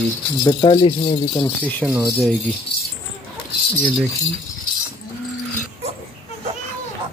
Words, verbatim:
बैतालीस में भी कंसेशन हो जाएगी। ये देखिए